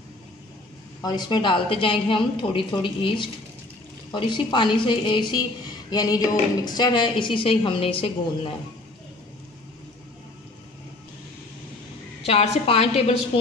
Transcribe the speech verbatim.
और इसमें डालते जाएंगे हम थोड़ी थोड़ी ईस्ट, और इसी पानी से, इसी यानी जो मिक्सचर है इसी से ही हमने इसे गूंदना है। चार से पाँच टेबल स्पून